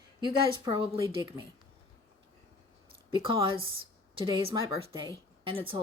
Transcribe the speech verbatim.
You guys probably dig me because today is my birthday and it's a